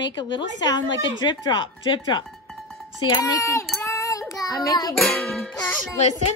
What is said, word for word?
Make a little sound like a drip drop, drip drop. See, I'm making, I'm making rain. Listen.